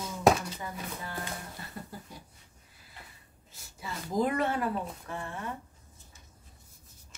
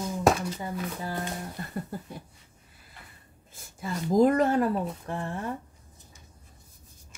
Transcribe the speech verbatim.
어, 감사합니다. 자, 뭘로 하나 먹을까?